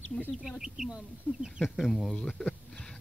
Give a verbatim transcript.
Może trzeba ci tu mamy. Może.